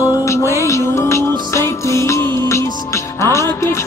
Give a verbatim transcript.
When you say peace, I get